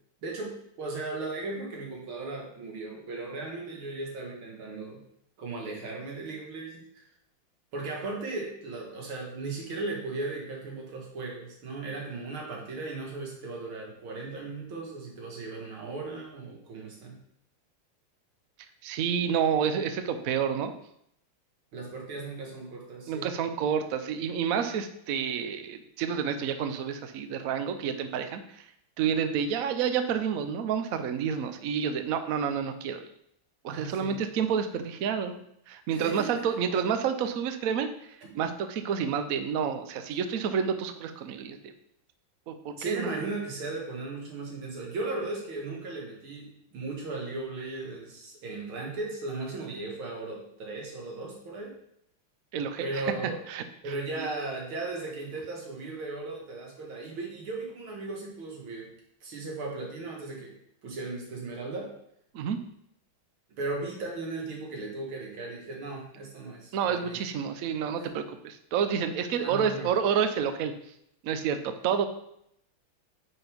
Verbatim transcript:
De hecho, o sea, la dejé porque mi computadora murió, pero realmente yo ya estaba intentando como alejarme de League of Legends. Porque aparte, lo- o sea, ni siquiera le podía dedicar tiempo a otros juegos, ¿no? Era como una partida y no sabes si te va a durar cuarenta minutos o si te vas a llevar una hora o cómo está. Sí, no, ese, ese es lo peor, ¿no? Las partidas nunca son cortas, Nunca sí. son cortas. Y, y más, este, siendo honesto, ya cuando subes así de rango, que ya te emparejan, tú eres de, ya, ya, ya perdimos, ¿no? Vamos a rendirnos. Y ellos de, no, no, no, no, no quiero. O sea, solamente es Sí. tiempo desperdiciado. Mientras más alto, mientras más alto subes, créeme, más tóxicos y más de, no, o sea, si yo estoy sufriendo, tú sufres conmigo. Y es de, ¿por, por Sí, qué me no? imagino que se ha de poner mucho más intenso. Yo la verdad es que nunca le metí mucho a League of Legends en Rankeds. Lo máximo que llegué fue a Oro tres, Oro dos por ahí. El oje. Pero, pero ya, ya desde que intentas subir de oro te das cuenta. Y, vi- y yo vi como un amigo sí pudo subir. Sí se fue a platino antes de que pusieran esta esmeralda. Ujú. Pero vi también el tiempo que le tuvo que dedicar y dije, no, esto no es No, es para mí. muchísimo, sí, no, no te preocupes. Todos dicen, es que oro es, oro, Ajá. oro es el ogel. No es cierto, todo.